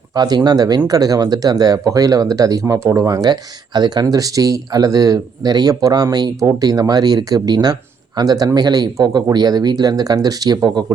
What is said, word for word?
பார்த்திங்கன்னா அந்த வெண்கடுகை வந்துட்டு அந்த புகையில் வந்துட்டு அதிகமாக போடுவாங்க. அது கண் திருஷ்டி அல்லது நிறைய பொறாமை போட்டு இந்த மாதிரி இருக்குது அப்படின்னா அந்த தன்மைகளை போக்கக்கூடிய, அது வீட்டிலேருந்து கண் திருஷ்டியை போக்கக்கூடிய